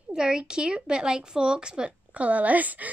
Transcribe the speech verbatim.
Very cute, bit like forks but colourless.